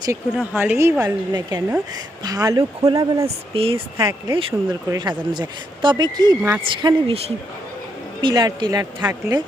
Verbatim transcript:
যে কোনো হলেই বলেন না কেন ভালো খোলামেলা স্পেস থাকলে সুন্দর করে সাজানো যায়, তবে কি মাঝখানে বেশি পিলার টিলার থাকলে